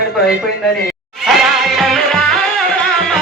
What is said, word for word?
అయిపోయిందని